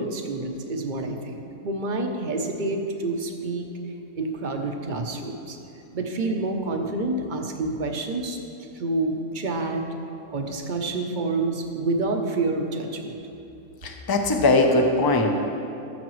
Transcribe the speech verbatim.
students, is what I think, who might hesitate to speak in crowded classrooms, but feel more confident asking questions through chat or discussion forums without fear of judgment. That's a very good point.